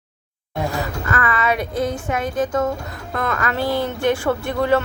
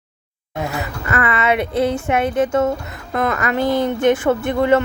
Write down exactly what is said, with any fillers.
আর এই সাইডে তো আমি যে সবজিগুলো